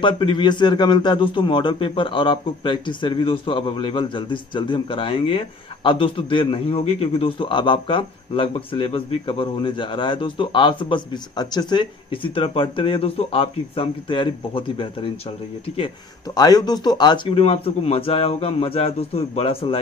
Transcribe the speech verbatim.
Paper previous year का मिलता है दोस्तों, मॉडल पेपर, और आपको प्रैक्टिस सेट भी दोस्तों अब अवेलेबल जल्दी से जल्दी हम कराएंगे। अब दोस्तों देर नहीं होगी, क्योंकि दोस्तों अब आपका लगभग सिलेबस भी कवर होने जा रहा है दोस्तों। आप सब बस अच्छे से इसी तरह पढ़ते रहिए दोस्तों, आपकी एग्जाम की तैयारी बहुत ही बेहतरीन चल रही है, ठीक है। तो आई होप दोस्तों आज की वीडियो में आप सबको मजा आया होगा। मजा आया दोस्तों, एक बड़ा सा लाइक